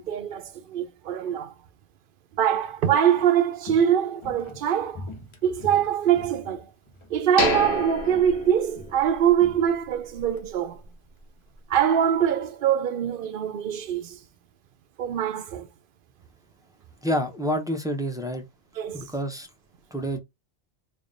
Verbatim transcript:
they trusting me for a long. But while for a children, for a child, it's like a flexible. If I'm not okay with this, I'll go with my flexible job. I want to explore the new innovations for myself. Yeah, what you said is right Yes. because today